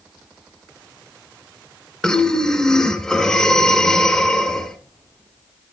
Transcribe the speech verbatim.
(no speech)